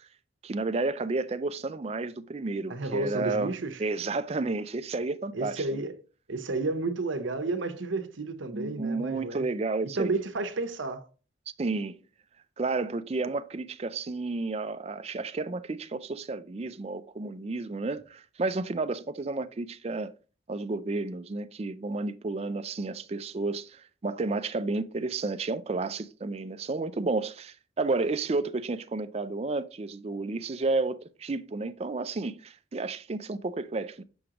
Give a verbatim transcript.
Que, na verdade, eu acabei até gostando mais do primeiro. A que Revolução era... dos Bichos? Exatamente, esse aí é fantástico. Esse aí, esse aí é muito legal e é mais divertido também, né? Muito mais legal. E também aí te faz pensar. Sim, claro, porque é uma crítica, assim, acho, acho que era uma crítica ao socialismo, ao comunismo, né? Mas, no final das contas, é uma crítica aos governos, né? Que vão manipulando, assim, as pessoas. Uma temática bem interessante. É um clássico também, né? São muito bons. Agora, esse outro que eu tinha te comentado antes, do Ulisses, já é outro tipo, né? Então, assim, eu acho que tem que ser um pouco eclético, né?